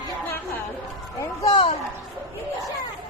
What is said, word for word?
Enzo!